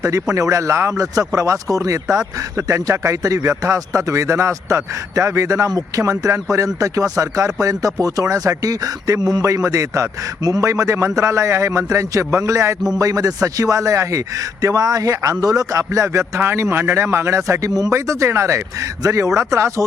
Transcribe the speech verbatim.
तरी पण एवढ्या लांब लचक प्रवास करून येतात तर त्यांच्या काहीतरी व्यथा असतात, वेदना असतात. त्या वेदना मुख्यमंत्र्यांपर्यंत किंवा सरकारपर्यंत पोहोचवण्यासाठी ते मुंबईमध्ये येतात. मुंबईमध्ये मंत्रालय आहे, मंत्र्यांचे बंगले आहेत, मुंबईमध्ये सचिवालय आहे. तेव्हा हे आंदोलक आपल्या व्यथा आणि मांडण्या मागण्यासाठी मुंबईतच येणार आहे. जर एवढा त्रास होत